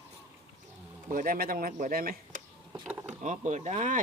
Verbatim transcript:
เปิดได้ไหมตรงนั้นเปิดได้ไหมอ๋อเปิดได้